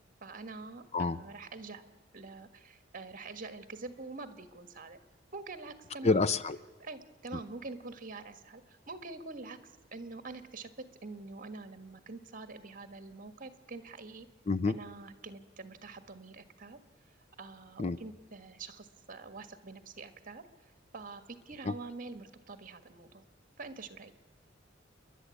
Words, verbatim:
فأنا آه. آآ راح ألجأ ل آآ راح ألجأ للكذب وما بدي يكون صادق. ممكن العكس كتير تمامًا. أسهل. إيه، إمم. تمام، ممكن يكون خيار أسهل، ممكن يكون العكس، إنه أنا اكتشفت إنه أنا لمّا كنت صادق بهذا الموقف وكنت حقيقي، اهم. أنا كنت مرتاحة الضمير أكتر، آآ إمم. وكنت شخص واثق بنفسي أكتر، ففي كتير إمم. عوامل مرتبطة بهذا الموضوع، فأنت شو رأيك؟